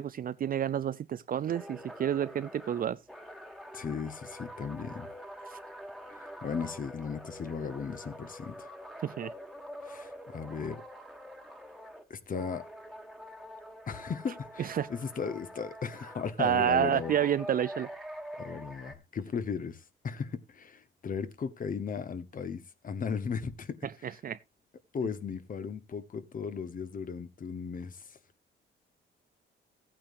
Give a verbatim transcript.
pues si no tiene ganas vas y te escondes, y si quieres ver gente, pues vas. Sí, sí, sí, también. Bueno, sí, la neta sí es vagabundo cien por ciento. A ver, está... Esta está... está... A ver, a ver, Ah, a sí, ver, aviéntala, échala. a ver, a ver. ¿Qué prefieres? ¿Traer cocaína al país analmente o esnifar un poco todos los días durante un mes?